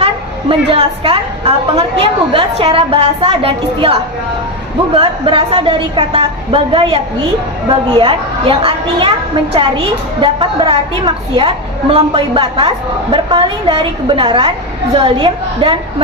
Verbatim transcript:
menjelaskan uh, pengertian bugat secara bahasa dan istilah. Bugat berasal dari kata bagayakti, bagian, yang artinya mencari, dapat berarti maksiat, melampaui batas, berpaling dari kebenaran, zalim, dan